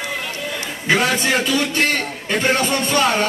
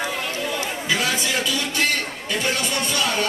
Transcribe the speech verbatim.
Grazie a tutti e per la fanfara.